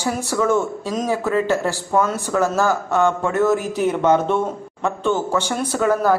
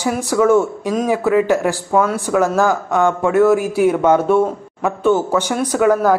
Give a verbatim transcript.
ಕ್ವಶನ್ಸ್ಗಳು inaccurate ರೆಸ್ಪಾನ್ಸ್ಗಳನ್ನು ಪಡೆಯೋ ರೀತಿ ಇರಬಾರ್ದು ಮತ್ತು ಕ್ವಶನ್ಸ್ಗಳನ್ನು